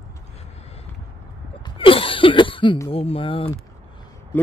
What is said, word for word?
Oh man.